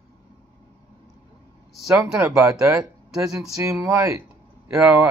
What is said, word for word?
Something about that doesn't seem right. You know,